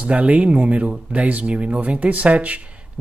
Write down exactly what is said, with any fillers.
da Lei número dez mil e noventa e sete,